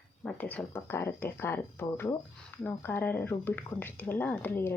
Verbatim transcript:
ಮತ್ತು ಸ್ವಲ್ಪ ಖಾರಕ್ಕೆ ಖಾರದ ಪೌಡ್ರು, ನಾವು ಖಾರ ರುಬ್ಬಿಟ್ಕೊಂಡಿರ್ತೀವಲ್ಲ ಅದರಲ್ಲಿ ಎರಡು